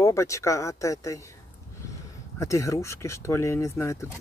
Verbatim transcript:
Коробочка от этой, от игрушки, что ли, я не знаю. Тут